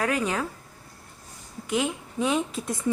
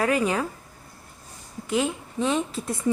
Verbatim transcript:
caranya. Okey, ni kita